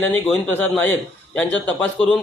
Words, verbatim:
यांनी गोविंद प्रसाद नायक यांचा तपास करून